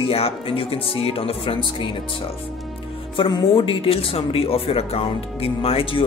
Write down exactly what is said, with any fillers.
the app and you can see it on the front screen itself. For a more detailed summary of your account, the MyJio